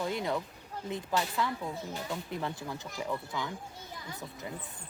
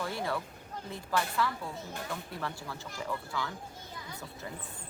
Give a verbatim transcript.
Or, you know, lead by example. You know, don't be munching on chocolate all the time and soft drinks.